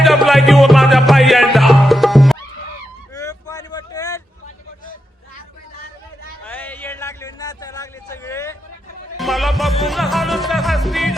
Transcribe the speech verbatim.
जपला की माझा पहिल्यांदा पाणी बॉटल येड लागले नाच लागले सगळे मला बघून हालून हसती